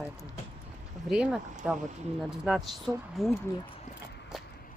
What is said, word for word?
Это время, когда вот именно двенадцать часов будни,